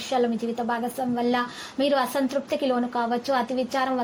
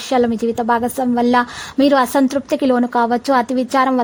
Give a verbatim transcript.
విషయాల్లో మీ జీవిత భాగస్వామి వల్ల మీరు అసంతృప్తికి లోను కావచ్చు, అతి విచారం